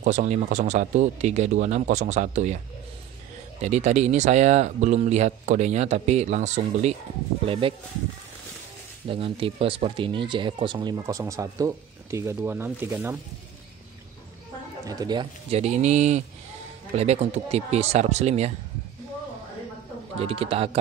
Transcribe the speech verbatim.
nol lima nol satu tiga dua enam nol satu ya. Jadi tadi ini saya belum lihat kodenya, tapi langsung beli playback dengan tipe seperti ini, J F nol lima nol satu tiga dua enam tiga enam. Nah itu dia. Jadi ini playback untuk T V Sharp Slim ya. Jadi kita akan